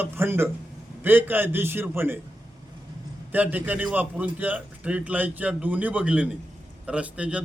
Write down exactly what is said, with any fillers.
fund बेकायदेशीरपणे त्या ठिकाणी वापरून त्या स्ट्रीट लाईटच्या दोन्ही बगलेनी रस्त्याच्या